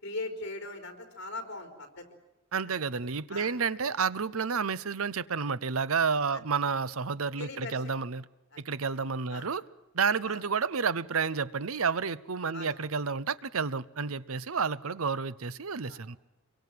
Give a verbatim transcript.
Create చేయడం ఇదంతా చాలా బావుంది పద్ధతి. అంతే గదండీ. ఆ! ఇప్పుడేంటంటే ఆ గ్రూప్‌లోనే ఆ మెసేజ్‌లోనే చెప్పాననమాట. ఇలాగా అది. మన సహోదరులు తిరిగి దర్శనం. ఇక్కడికెళ్దామన్నారు. అది. ఆ! ఇక్కడికెళ్దామన్నారు. దాని గురించి గూడా మీరు అభిప్రాయం చెప్పండి. ఎవరు ఎక్కువ మంది ఆ! ఎక్కడికెళ్దామంటే అక్కడికెళ్దాం అని జెప్పేసి వాళ్ళకి కూడా గౌరవం ఇచ్చేసి ఆ! వదిలేసాను.